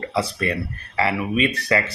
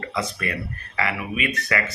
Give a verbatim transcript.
a Spain, and with sex